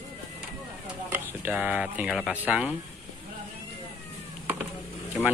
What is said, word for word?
Sudah tinggal pasang.